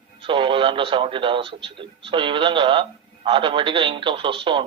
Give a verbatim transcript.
So ఒక దాంట్లో seventy dollars వచ్చింది. సో ఈ విధంగా ఆటోమేటిక్గా ఇన్కమ్స్ వస్తూ ఉంటాయి.